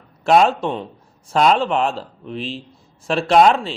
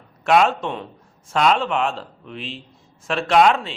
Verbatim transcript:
ਕਾਲ ਤੋਂ ਸਾਲ ਬਾਅਦ ਵੀ ਸਰਕਾਰ ਨੇ